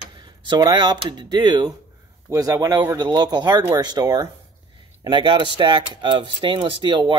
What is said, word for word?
So what I opted to do was I went over to the local hardware store and I got a stack of stainless steel wire.